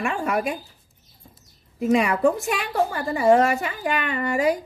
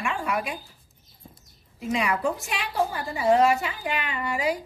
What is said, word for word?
nói thôi cái chừng nào cúng sáng cúng mà tôi nói ờ sáng ra đi.